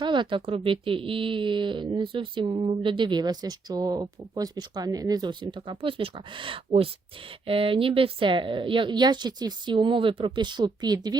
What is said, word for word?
почала так робити і не зовсім додивилася, що посмішка не, не зовсім така посмішка. Ось, е, ніби все. Я, я ще ці всі умови пропишу під